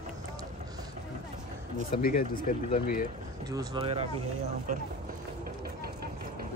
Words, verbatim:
मौसमी का जूस का इंतजाम भी है, जूस वगैरह भी है यहाँ पर।